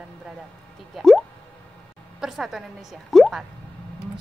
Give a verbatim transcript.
dan beradab. Tiga. Persatuan Indonesia. Empat.